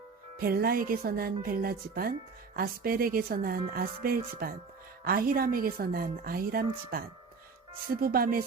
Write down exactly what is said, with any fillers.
벨라에게서 난 벨라 집안, 아스벨에게서 난 아스벨 집안, 아히람에게서 난 아히람 집안, 스브밤에서